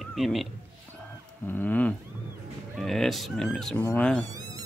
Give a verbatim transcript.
Mimi. Hmm. Yes, Mimi semua.